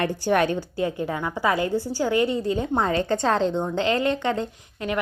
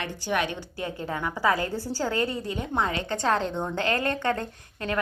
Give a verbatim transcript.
അടിച്ച് വാരി വൃത്തിയാക്കിയിടാണ്. അപ്പോൾ തലേ ദിവസം ചെറിയ രീതിയിൽ മഴയൊക്കെ ചാറിയതുകൊണ്ട് ഇലയൊക്കെ അതെ ഇങ്ങനെ